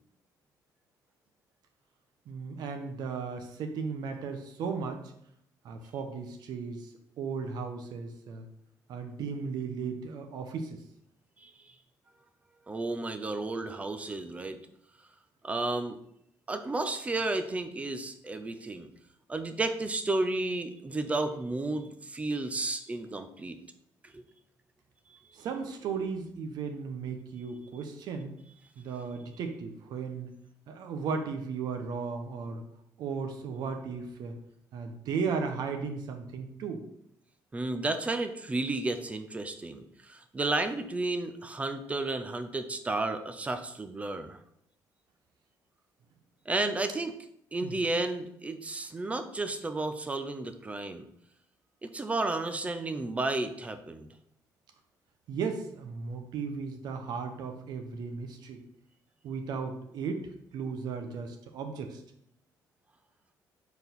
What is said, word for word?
Mm, and the setting matters so much. Uh, foggy streets, old houses, uh, uh, dimly lit uh, offices. Oh my god, old houses, right? Um, Atmosphere, I think, is everything. A detective story without mood feels incomplete. Some stories even make you question the detective when uh, what if you are wrong, or or what if uh, uh, they are hiding something too. Hmm, that's when it really gets interesting. The line between hunter and hunted star starts to blur. And I think in the end, it's not just about solving the crime, it's about understanding why it happened. Yes, motive is the heart of every mystery. Without it, clues are just objects.